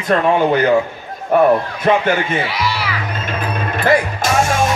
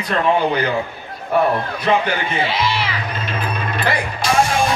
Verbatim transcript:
Turn all the way up. Oh, drop that again. Hey, I know.